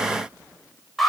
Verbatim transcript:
(no speech)